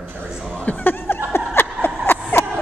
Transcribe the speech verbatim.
Cherry sauce.